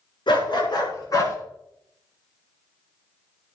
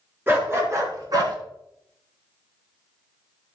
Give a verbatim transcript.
(no speech)